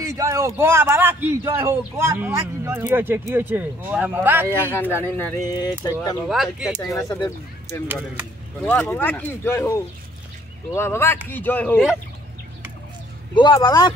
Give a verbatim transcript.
জয় হোক গোয়া বাবা কি জয় হোক গোয়া বাবা কি জয় হোক কি হয়েছে কি হয়েছে গোয়া বাবা কি এখন জানি না রে চারটা বাবা কি চাইনার সাথে প্রেম করে গোয়া বাবা কি জয় হোক গোয়া বাবা কি জয় হোক গোয়া বাবা